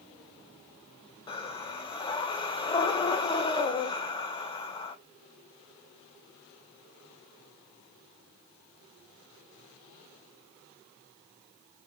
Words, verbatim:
(no speech)